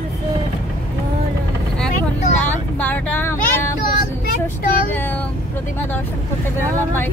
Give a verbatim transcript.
এখন রাত বারোটা, আমরা ষষ্ঠীর প্রতিমা দর্শন করতে বেরোলাম।